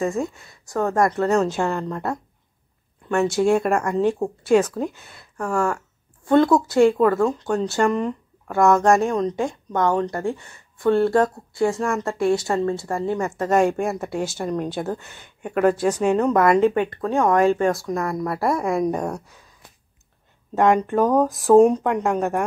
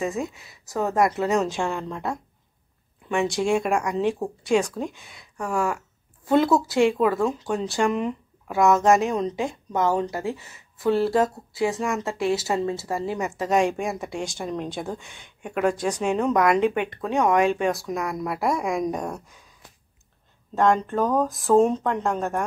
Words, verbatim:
చేసి సో దాంట్లోనే ఉంచాను అనమాట. మంచిగా ఇక్కడ అన్నీ కుక్ చేసుకుని, ఫుల్ కుక్ చేయకూడదు, కొంచెం రాగానే ఉంటే బాగుంటుంది. ఫుల్గా కుక్ చేసినా అంత టేస్ట్ అనిపించదు, అన్నీ మెత్తగా అయిపోయి అంత టేస్ట్ అనిపించదు. ఇక్కడ వచ్చేసి నేను బాండి పెట్టుకుని ఆయిల్ పోసుకున్నాను అనమాట. అండ్ దాంట్లో సోంపు అంటాం కదా,